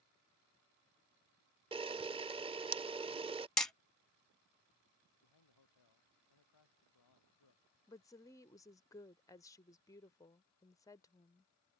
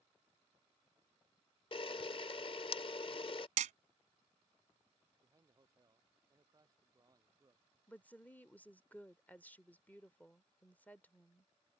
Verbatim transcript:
But Zélie was as good as she was beautiful, and said to him,